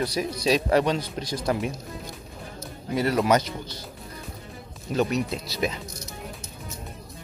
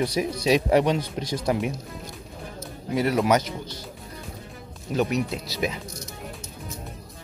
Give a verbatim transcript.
Sí, sí hay, hay buenos precios también. Miren los Matchbox y los vintage, vean.